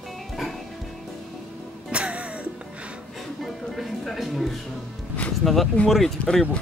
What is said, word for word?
Треба уморити рибу.